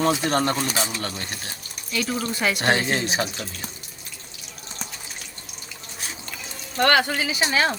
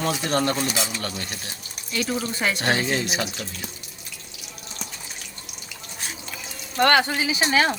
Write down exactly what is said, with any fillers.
মাছ দিয়ে রান্না করলে দারুণ লাগবে খেতে। এইটুকু সাইজ হ্যাঁ এই সাইজটা দিয়ে বাবা আসল জিনিসটা নাও।